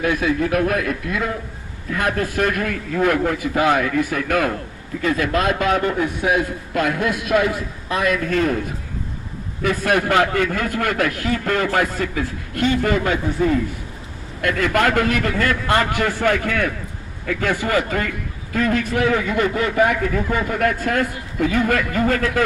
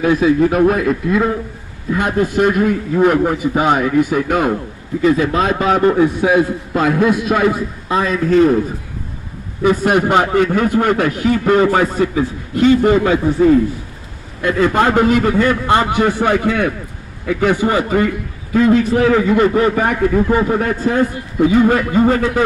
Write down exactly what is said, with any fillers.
They say, you know what, if you don't have this surgery, you are going to die. And you say, no, because in my Bible it says, by his stripes I am healed. It says by, in his word that he bore my sickness, he bore my disease. And if I believe in him, I'm just like him. And guess what? Three, three weeks later, you will go back and you go for that test, but you went, you went in there